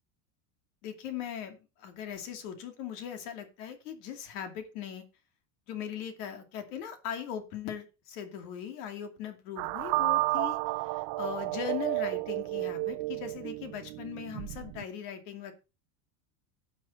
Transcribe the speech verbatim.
देखिए, मैं अगर ऐसे सोचूँ तो मुझे ऐसा लगता है कि जिस हैबिट ने जो मेरे लिए क कहते हैं ना आई ओपनर सिद्ध हुई, आई ओपनर प्रूव हुई, वो थी अ, जर्नल राइटिंग की हैबिट कि जैसे देखिए बचपन में हम सब डायरी राइटिंग वग